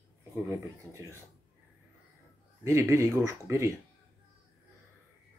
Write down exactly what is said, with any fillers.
Какой выбрать, интересно? Бери, бери игрушку, бери.